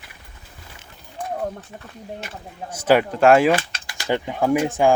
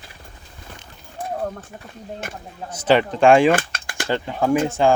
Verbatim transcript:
Oo, mas nakutibay yung paglaglakad. Start na tayo. Start na kami sa